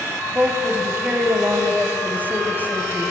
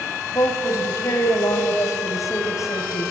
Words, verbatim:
Hope will be carried along with us for the sake of safety.